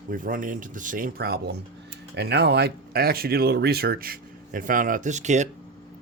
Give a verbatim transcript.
we've run into the same problem. And now I, I actually did a little research and found out this kit